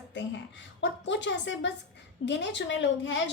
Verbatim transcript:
सकते हैं। और कुछ ऐसे बस गिने चुने लोग हैं